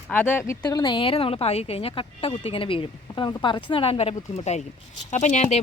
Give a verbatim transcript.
അത് വിത്തുകൾ നേരെ നമ്മൾ പാകി കഴിഞ്ഞാൽ കട്ട കുത്തി ഇങ്ങനെ വീഴും. അപ്പോൾ നമുക്ക് പറിച്ച് നടാൻ വരെ ബുദ്ധിമുട്ടായിരിക്കും. അപ്പോൾ ഞാൻ